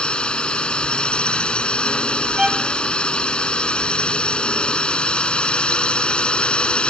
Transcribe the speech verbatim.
(no speech)